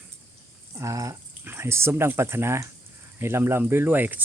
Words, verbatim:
ให้สมดังปรารถนาให้ลำลำด้วยๆ